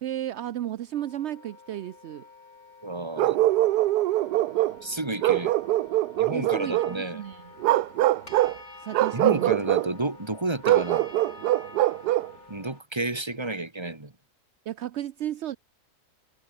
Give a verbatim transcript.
ええ、あ、でも私もジャマイカ行きたいです。わあ、すぐ行ける。日本からだとね、さ、日確かに。本からだとど、どこだったかな。うんどっか経由していかなきゃいけないんだよね。いや、確実にそう。